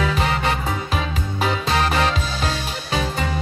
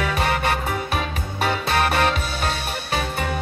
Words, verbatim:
(no speech)